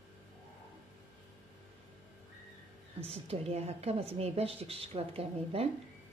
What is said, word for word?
نسدو عليها هكا، ما يبانش ديك الشكلاط كاع ما يبان.